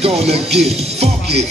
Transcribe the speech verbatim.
Gonna get funky.